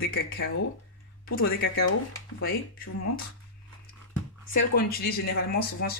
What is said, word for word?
de cacao, poudre de cacao, vous voyez, je vous montre. Celle qu'on utilise généralement souvent sur